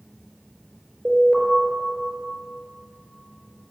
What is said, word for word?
(no speech)